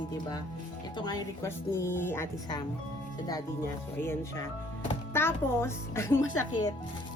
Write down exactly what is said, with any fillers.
Diba? Ito nga yung request ni Ate Sam sa daddy niya. So, ayan siya. Tapos, ang masakit,